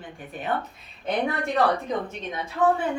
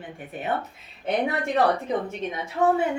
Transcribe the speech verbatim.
되세요. 에너지가 어떻게 움직이나 처음에는